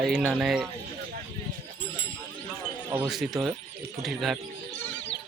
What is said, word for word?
নানায় অবস্থিত কুঠির ঘাট।